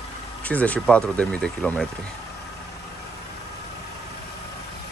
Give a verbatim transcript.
cincizeci și patru de mii de kilometri.